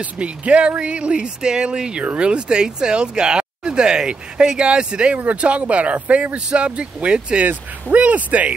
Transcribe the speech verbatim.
It's me, Gary Lee Stanley, your real estate sales guy today. Hey guys, today we're going to talk about our favorite subject, which is real estate.